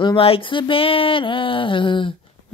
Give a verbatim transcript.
Mike's better.